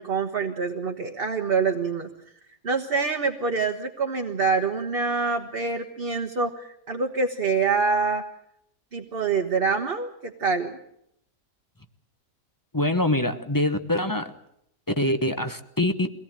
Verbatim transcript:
Comfort, entonces como que, ay, veo las mismas. No sé, ¿me podrías recomendar una? A ver, pienso, algo que sea tipo de drama, ¿qué tal? Bueno, mira, de drama, eh, así.